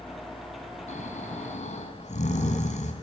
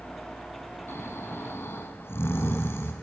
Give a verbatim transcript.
(no speech)